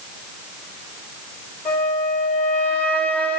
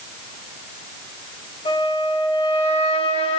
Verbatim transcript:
(no speech)